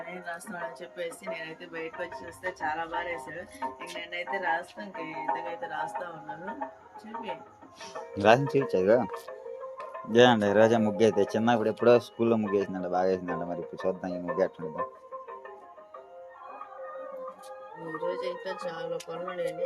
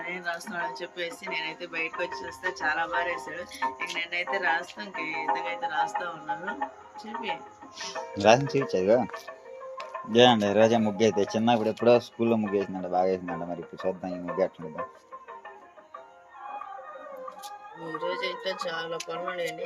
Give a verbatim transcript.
నేను రాస్తున్నాను అని చెప్పేసి నేనైతే బయటకు వచ్చి చూస్తే చాలా బాగా వేసాడు. ఇంక నేనైతే రాస్తా ఇంకా ఇంతకైతే రాస్తా ఉన్నాను. చెప్పి రాసి చూపించా లేదండి. రోజా ముగ్గు అయితే చిన్నప్పుడు ఎప్పుడో స్కూల్లో ముగ్గు వేసిందంట, బాగా వేసిందంట. మరి ఇప్పుడు చూద్దాం ఈ ముగ్గు ఎట్లుంటుందో. ఈ రోజు అయితే చాలా పనులు